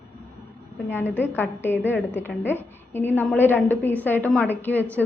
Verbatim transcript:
അപ്പോൾ ഞാനിത് കട്ട് ചെയ്ത് എടുത്തിട്ടുണ്ട്. ഇനി നമ്മൾ രണ്ട് പീസായിട്ട് മടക്കി വെച്ചത്